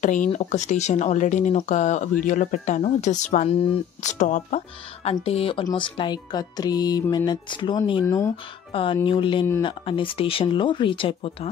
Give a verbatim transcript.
Train ఒక station already నేను ఒక వీడియోలో పెట్టాను, జస్ట్ వన్ స్టాప్ అంటే ఆల్మోస్ట్ లైక్ త్రీ మినిట్స్లో నేను న్యూ లిన్ అనే స్టేషన్లో రీచ్ అయిపోతాను.